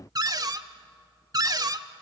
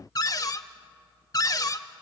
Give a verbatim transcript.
(no speech)